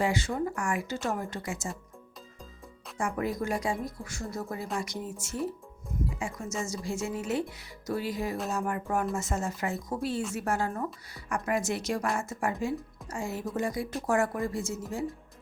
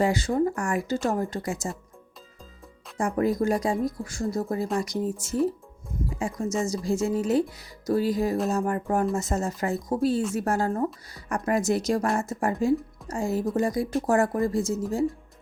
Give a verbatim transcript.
বেসন আর একটু tomato ketchup. তারপর এগুলোকে আমি খুব সুন্দর করে মাখিয়ে নিচ্ছি। এখন জাস্ট ভেজে নিলেই তৈরি হয়ে গেল আমার প্রন মশলা ফ্রাই। খুবই ইজি বানানো, আপনারা যে কেউ বানাতে পারবেন। আর এইগুলোকে একটু কড়া করে ভেজে নেবেন।